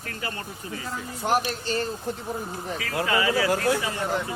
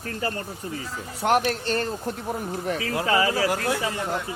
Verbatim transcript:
তিনটা মোটর চুরি হয়েছে, সব এই ক্ষতিপূরণ ঘুরবে।